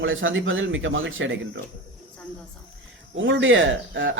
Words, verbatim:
உங்களை சந்திப்பதில் மிக்க மகிழ்ச்சி அடைகின்றோம். உங்களுடைய